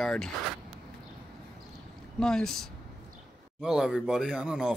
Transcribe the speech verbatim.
Nice. Well, everybody, I don't know if